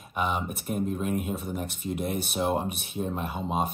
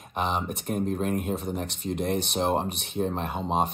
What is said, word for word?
Um, it's going to be raining here for the next few days, so I'm just here in my home office.